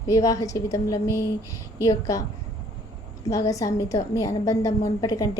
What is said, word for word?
వివాహ జీవితంలో మీ ఈ యొక్క భాగస్వామితో మీ అనుబంధం మునుపటి కంటే